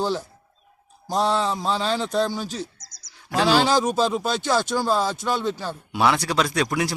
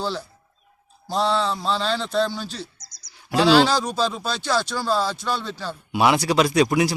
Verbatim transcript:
మా మా నాయన టైం నుంచి మా నాయన రూపాయి రూపాయి ఇచ్చి అక్షరం అక్షరాలు పెట్టినాడు. మానసిక పరిస్థితి ఎప్పటి నుంచి